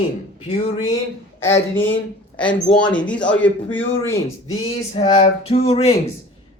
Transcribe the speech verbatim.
purine, adenine, and guanine. These are your purines. These have two rings.